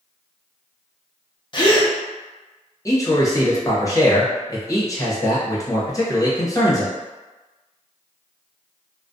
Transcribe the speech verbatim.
Each will receive its proper share if each has that which more particularly concerns it.